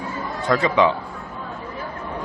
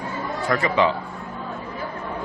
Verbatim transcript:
잘 꼈다.